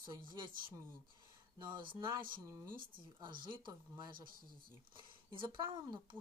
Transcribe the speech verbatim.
це ячмінь, на означеному місці, а жито в межах її. І за правилом